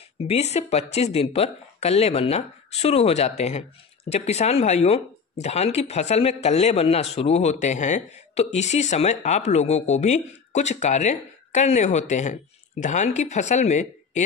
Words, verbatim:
बीस से पच्चीस दिन पर कल्ले बनना शुरू हो जाते हैं। जब किसान भाइयों धान की फसल में कल्ले बनना शुरू होते हैं तो इसी समय आप लोगों को भी कुछ कार्य करने होते हैं। धान की फसल में